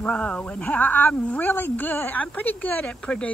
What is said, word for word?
row, and how I'm really good. I'm pretty good at producing.